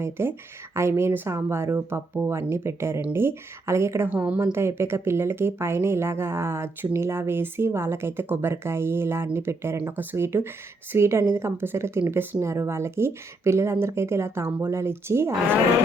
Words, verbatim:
అయితే I mean sambar పప్పు అన్నీ పెట్టారండి. అలాగే ఇక్కడ హోమం అంతా అయిపోయాక పిల్లలకి పైన ఇలాగా చున్నీలా వేసి వాళ్ళకైతే కొబ్బరికాయ ఇలా అన్నీ పెట్టారండి. ఒక స్వీటు స్వీట్ అనేది కంపల్సరీగా తినిపిస్తున్నారు వాళ్ళకి. పిల్లలందరికైతే ఇలా తాంబూలాలు ఇచ్చి